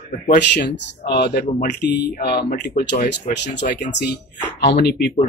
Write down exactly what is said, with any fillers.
the questions uh, that were multi uh, multiple choice questions, so I can see how many people